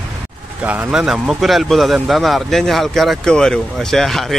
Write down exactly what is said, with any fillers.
കാരണം നമുക്കൊരു അത്ഭുതം, അതെന്താന്ന് അറിഞ്ഞു കഴിഞ്ഞാൽ ആൾക്കാരൊക്കെ വരും. പക്ഷെ അറിയാം